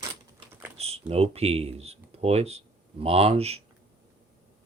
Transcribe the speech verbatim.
Snow peas. Pois mange